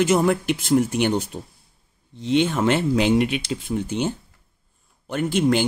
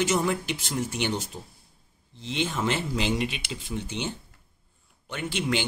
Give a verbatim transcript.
जो हमें टिप्स मिलती हैं दोस्तों, ये हमें मैग्नेटिक टिप्स मिलती हैं और इनकी